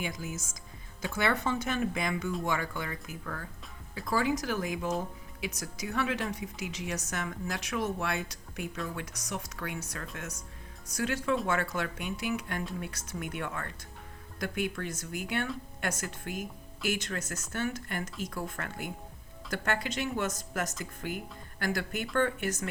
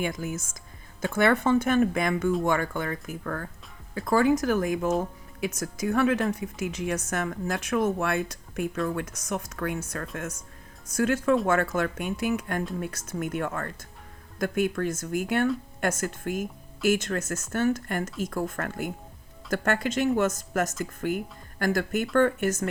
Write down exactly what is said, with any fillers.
at least, the Clairefontaine Bamboo Watercolor Paper. According to the label, it's a two hundred fifty G S M natural white paper with soft grain surface, suited for watercolor painting and mixed media art. The paper is vegan, acid-free, age-resistant and eco-friendly. The packaging was plastic-free and the paper is made